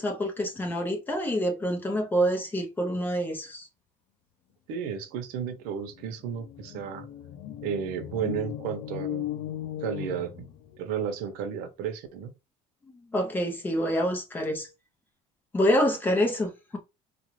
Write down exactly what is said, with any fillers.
Apple que están ahorita y de pronto me puedo decidir por uno de esos. Sí, es cuestión de que busques uno que sea eh, bueno en cuanto a calidad, relación calidad-precio, ¿no? Ok, sí, voy a buscar eso. Voy a buscar eso.